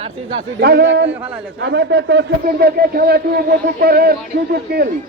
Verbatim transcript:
কারণ আমাদের দর্শকদেরকে খেলাটি উপভোগ করার সুযোগ দিন।